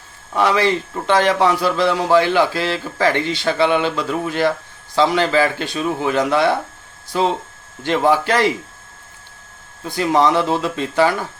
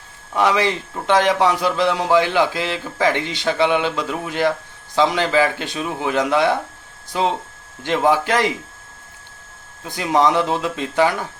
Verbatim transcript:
ਐਵੇਂ ਟੁੱਟਾ ਜਿਹਾ ਪੰਜ ਸੌ रुपए का मोबाइल ला के एक भैड़ी जी शक्ल वाले बदरू जिहा सामने बैठ के शुरू हो जाता आ। सो जे वाकई तुसीं मां दा दुध पीता ना